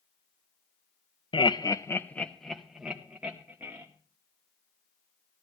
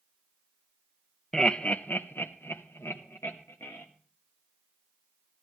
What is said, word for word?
(no speech)